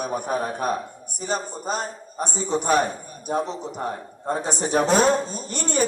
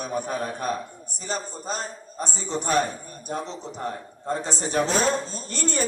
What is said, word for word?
মাথায় রাখা, ছিলাম কোথায়, আছি কোথায়, যাব কোথায়, কার কাছে যাব, কি নিয়ে